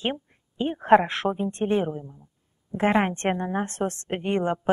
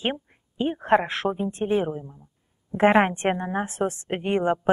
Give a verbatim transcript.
сухим и хорошо вентилируемым. Гарантия на насос Вилла